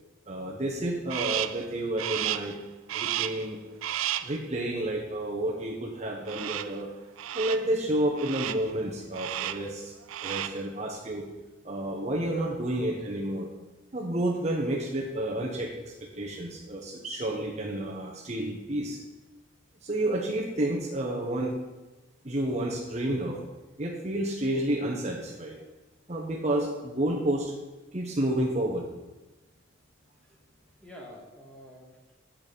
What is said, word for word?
Uh, they sit uh, with you at the night, replaying, replaying like uh, what you could have done better. And like they show up in the moments of rest, rest and ask you uh, why you're not doing it anymore. Uh, growth, when mixed with uh, unchecked expectations, uh, surely can uh, steal peace. So you achieve things uh, one you once dreamed of, yet feel strangely unsatisfied uh, because goalpost keeps moving forward. Yeah. Uh,